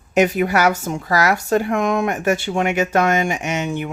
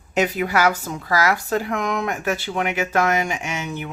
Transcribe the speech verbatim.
If you have some crafts at home that you want to get done and you